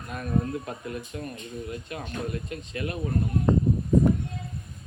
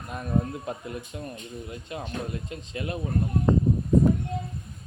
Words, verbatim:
நாங்கள் வந்து பத்து லட்சம் இருபது லட்சம் ஐம்பது லட்சம் செலவு பண்ணோம்.